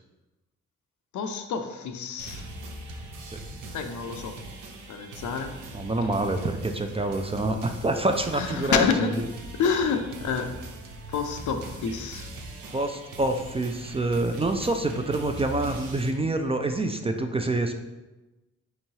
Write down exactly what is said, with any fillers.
Post Office. Sì. Sai che non lo so pensare. No, meno male, perché c'è cavolo, se no faccio una figuraccia. eh, Post Office. Post Office, non so se potremmo chiamarlo, definirlo, esiste, tu che sei